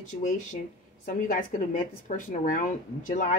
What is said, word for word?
situation. Some of you guys could have met this person around July